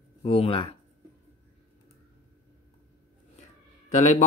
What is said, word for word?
vuông là ta lấy